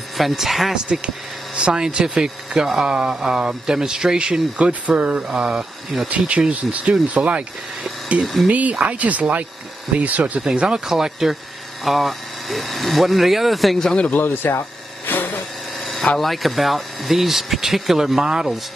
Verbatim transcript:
fantastic scientific uh, uh, demonstration, good for uh, you know teachers and students alike. It, me, I just like these sorts of things. I'm a collector. Uh, one of the other things, I'm going to blow this out, I like about these particular models